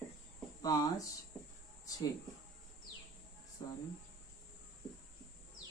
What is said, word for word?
पाँच छ सॉरी